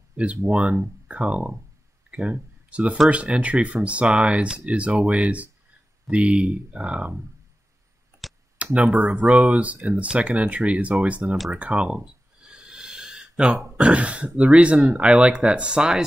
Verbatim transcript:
is one column. Okay, so the first entry from size is always the um, number of rows, and the second entry is always the number of columns. Now, the reason I like that size